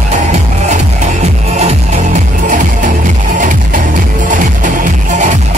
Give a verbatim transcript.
(no speech)